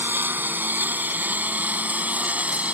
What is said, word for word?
(no speech)